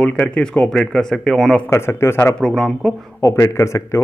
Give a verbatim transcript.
खोल करके इसको ऑपरेट कर सकते हो, ऑन ऑफ कर सकते हो, सारा प्रोग्राम को ऑपरेट कर सकते हो।